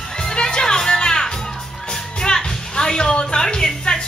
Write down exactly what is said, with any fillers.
这边就好了啦。看，哎呦，早一点再出。